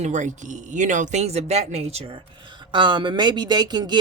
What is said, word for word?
Reiki, you know, things of that nature. Um, and maybe they can get